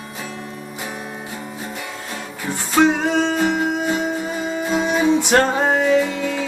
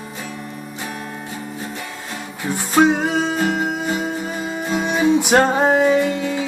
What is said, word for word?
คือฝืนใจ